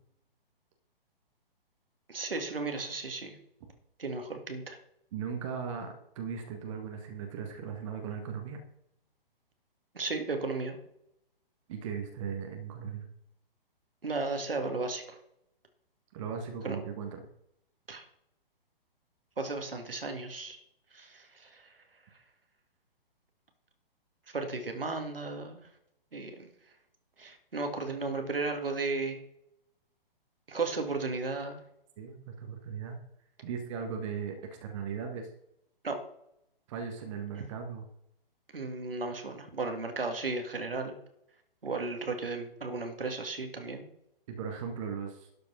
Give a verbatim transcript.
Sí, si lo miras así, sí. Tiene mejor pinta. ¿Nunca tuviste tú alguna asignatura relacionada con la economía? Sí, economía. ¿Y qué viste en economía? Nada, sea lo básico. Lo básico como que Pero cuenta. fue hace bastantes años. Oferta y demanda. Y no me acuerdo el nombre, pero era algo de costo de oportunidad. Sí, esta oportunidad. ¿Viste algo de externalidades? No, Fallos en el mercado. mm, no me suena. Bueno, el mercado sí, en general. Igual el rollo de alguna empresa sí también. Y por ejemplo, los